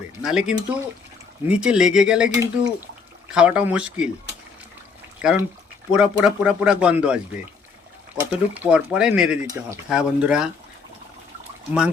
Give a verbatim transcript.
নালে কিন্তু নিচে লেগে গেলে কিন্তু খাওয়াটাও মুশকিল, কারণ পোড়া পোড়া পোড়া পোড়া গন্ধ আসবে। কতটুকু পর পরে নেড়ে দিতে হবে। হ্যাঁ বন্ধুরা, মাংস